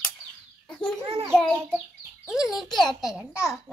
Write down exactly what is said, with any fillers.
ഇനി നീട്ടി കേട്ടോ.